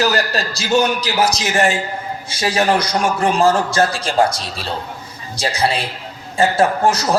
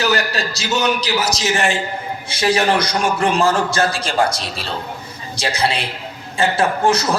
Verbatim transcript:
কেউ একটা জীবনকে বাঁচিয়ে দেয়, সে যেন সমগ্র মানব জাতিকে বাঁচিয়ে দিল। যেখানে একটা পশু